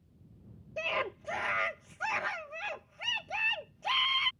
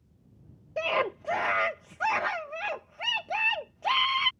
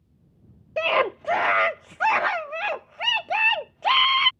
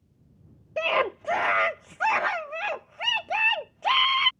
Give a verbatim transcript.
(no speech)